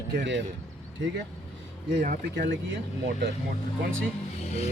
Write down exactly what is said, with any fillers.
Cap, ठीक है। ये यहाँ पे क्या लगी है? मोटर। मोटर कौन सी?